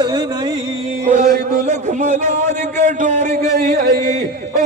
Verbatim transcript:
नहीं दुलख मलार के टूर गई आई।